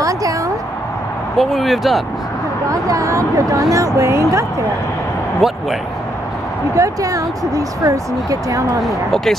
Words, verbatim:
Gone down. What would we have done? Could have gone down, could have gone that way and got there. What way? You go down to these roads and you get down on there. Okay.